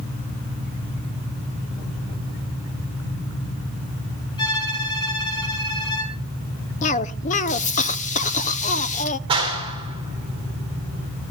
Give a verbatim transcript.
No, no.